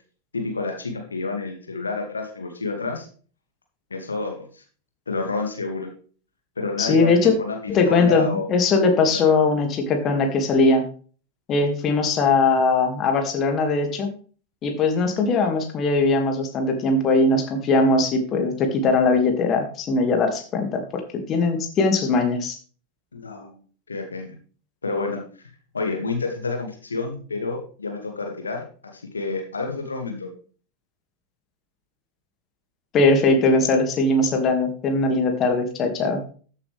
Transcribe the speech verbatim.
típico de las chicas que llevan el celular atrás, el bolsillo atrás, eso te lo roban seguro. Pero Sí, nadie de va a ir hecho, por la te pistola cuento, o... eso le pasó a una chica con la que salía. Eh, fuimos a, a Barcelona, de hecho, y pues nos confiábamos, como ya vivíamos bastante tiempo ahí, nos confiamos y pues le quitaron la billetera sin ella darse cuenta, porque tienen, tienen sus mañas. No, qué pena. Pero bueno, oye, muy interesante la conversación, pero ya me tengo que retirar, así que hablamos en otro momento. Perfecto, Gonzalo, seguimos hablando. Ten una linda tarde. Chao, chao.